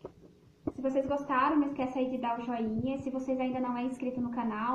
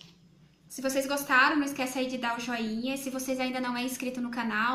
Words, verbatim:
Se vocês gostaram, não esquece aí de dar o joinha. Se vocês ainda não é inscrito no canal,